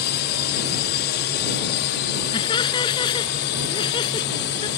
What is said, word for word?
(no speech)